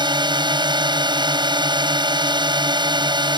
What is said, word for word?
(no speech)